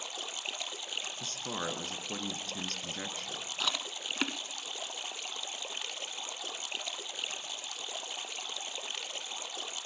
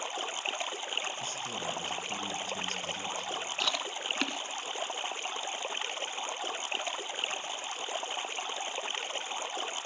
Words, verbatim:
Thus far it was according to Tim's conjecture.